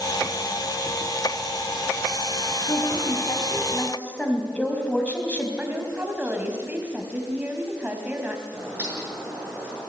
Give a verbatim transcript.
Although insects like some ill fortune should under probabilities be expected nearly because they are not